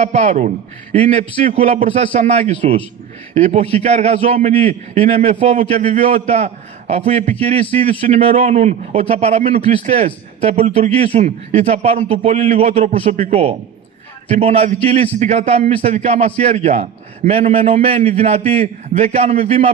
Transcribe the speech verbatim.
θα πάρουν. Είναι ψίχουλα μπροστά στις ανάγκες τους. Οι εποχικά εργαζόμενοι είναι με φόβο και αβεβαιότητα, αφού οι επιχειρήσεις ήδη τους ενημερώνουν ότι θα παραμείνουν κλειστές, θα υπολειτουργήσουν ή θα πάρουν το πολύ λιγότερο προσωπικό. Τη μοναδική λύση την κρατάμε εμείς στα δικά μας χέρια. Μένουμε ενωμένοι, δυνατοί, δεν κάνουμε βήμα